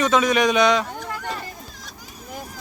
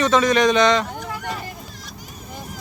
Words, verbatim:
ஊத்த வேண்டியதுல இதுல